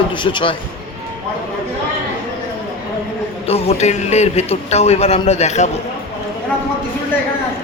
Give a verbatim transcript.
দুশো ছয়। তো হোটেলের ভেতরটাও এবার আমরা দেখাবো।